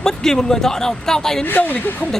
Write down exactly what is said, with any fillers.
Bất kỳ một người thợ nào cao tay đến đâu thì cũng không thể